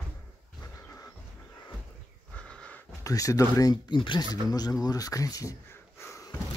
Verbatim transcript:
Tu jeszcze dobre imprezy by można było rozkręcić.